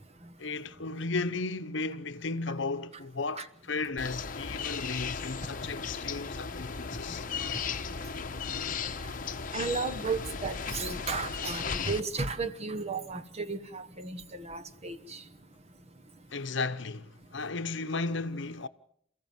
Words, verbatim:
It really made me think about what fairness even means in such extreme circumstances. I love books that do that. Uh, they stick with you long after you have finished the last page. Exactly. Uh, it reminded me